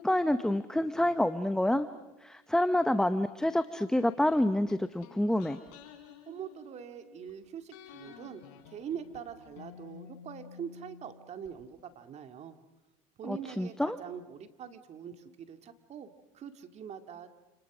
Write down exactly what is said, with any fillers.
효과에는 좀 큰 차이가 없는 거야? 사람마다 맞는 최적 주기가 따로 있는지도 좀 궁금해. 포모도로의 일 휴식 비율은 개인에 따라 달라도 효과에 큰 차이가 없다는 연구가 많아요. 아, 본인에게 진짜? 가장 몰입하기 좋은 주기를 찾고 그 주기마다